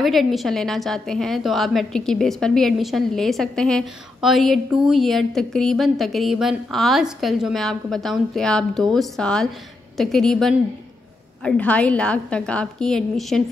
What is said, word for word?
Private admission लेना चाहते हैं तो आप मैट्रिक की बेस पर भी एडमिशन ले सकते हैं। और ये टू ईयर तकरीबन तकरीबन आजकल जो मैं आपको बताऊं तो आप दो साल तकरीबन ढाई लाख तक आपकी एडमिशन